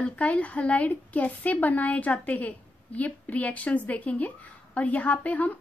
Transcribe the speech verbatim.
alkyl halide कैसे बनाए जाते हैं ये रिएक्शंस देखेंगे और यहाँ पे हम